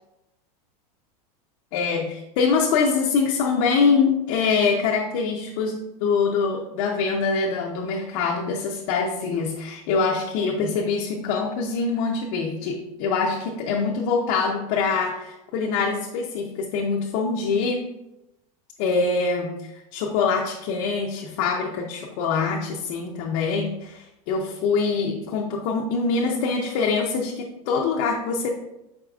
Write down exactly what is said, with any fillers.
É, tem umas coisas assim que são bem é, característicos do, do- da venda, né, da- do mercado dessas cidadezinhas. Eu acho que eu percebi isso em Campos e em Monte Verde. Eu acho que é muito voltado para culinárias específicas. Tem muito fondue, é, chocolate quente, fábrica de chocolate, assim, também. Eu fui, com, com- em Minas tem a diferença de que todo lugar que você